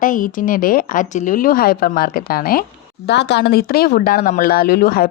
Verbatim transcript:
ഈറ്റിനിടെ at Lulu hyper മാർക്കറ്റാണേ. ഇതാ കാണുന്ന ഇത്രയും ഫുഡാണ് നമ്മളുടെ ലുലു ഹൈപ്പർ